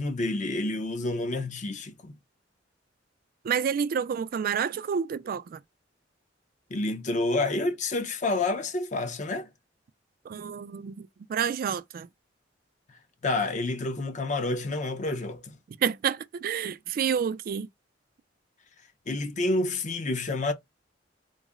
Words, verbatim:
No dele, ele usa um nome artístico. Mas ele entrou como camarote ou como pipoca? Ele entrou. Aí, eu- se eu te falar, vai ser fácil, né? Hum, Projota. Tá, ele entrou como camarote, não é o Projota. Fiuk. Ele tem um filho chamado.